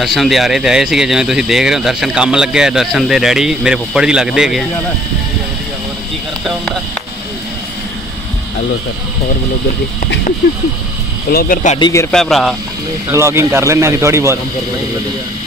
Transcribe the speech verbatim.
दर्शन दे आ रहे थे आए थे जिवें तुसीं देख रहे हो दर्शन कम लगे दर्शन दे डैडी मेरे फुफ्फड़ जी लगते है। हेलो सर और ब्लॉगर जी ब्लॉगर तुहाडी किरपा भरा ब्लॉगिंग कर लेने थोड़ी बहुत।